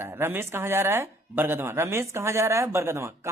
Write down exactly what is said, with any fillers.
सकता है। रमेश कहाँ जा रहा है? बरगदवान। रमेश कहाँ जा रहा है? बरगदवान।